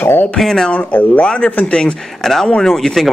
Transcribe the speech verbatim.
all pan out, a lot of different things, and I want to know what you think about